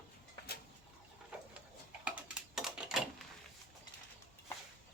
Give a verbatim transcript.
(no speech)